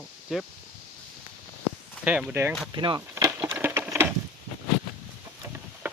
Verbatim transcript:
เจ็บแผ่หมูแดงครับพี่น้อง